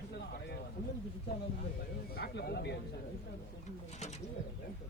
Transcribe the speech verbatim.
பேக்ல போக முடியாது.